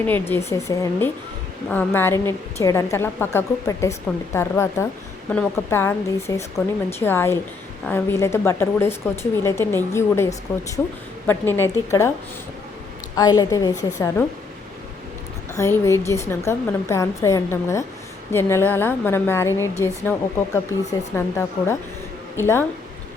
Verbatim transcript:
Marinate చేసేసేయండి. Marinate చేయడానికి అలా పక్కకు పెట్టేసుకోండి. తర్వాత మనం ఒక ప్యాన్ తీసేసుకొని మంచి ఆయిల్, వీలైతే బటర్ కూడా వేసుకోవచ్చు, వీలైతే నెయ్యి కూడా వేసుకోవచ్చు. బట్ నేనైతే ఇక్కడ ఆయిల్ అయితే వేసేసాను. ఆయిల్ వేడి చేసినాక మనం ప్యాన్ ఫ్రై అంటాం కదా, జనరల్గా అలా మనం మ్యారినేట్ చేసిన ఒక్కొక్క పీసెస్నంతా కూడా ఇలా